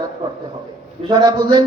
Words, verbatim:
করতে হবে। বিষয়টা বুঝলেন?